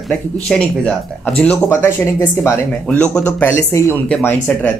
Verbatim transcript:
है क्योंकि shedding phase आता है। अब जिन लोगों को पता है शेडिंग फेज के बारे में, उन लोगों को तो पहले से ही उनके माइंडसेट रहता